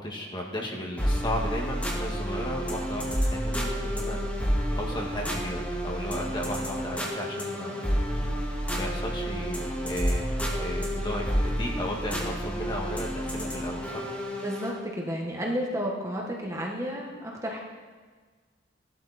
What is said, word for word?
كنتش ما ابداش بالصعب دايما الحاجة الصغيرة واحدة واحدة بحيث إن أنا أوصل لحاجة كبيرة أو اللي هو أبدأ واحدة واحدة على نفسي عشان ما ما يحصلش آه، آه، اللي هو يبقى ضيق أو أبدأ إن أنا أطلب منها أو إن أنا أنزلها من الأول صح؟ بالظبط كده، يعني قلل توقعاتك العالية أكتر